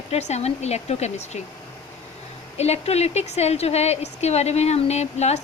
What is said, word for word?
Chapter seven electrochemistry. Electrolytic cell जो है इसके बारे में हमने लास्ट